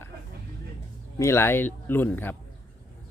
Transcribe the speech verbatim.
มีหลายรุ่นครับ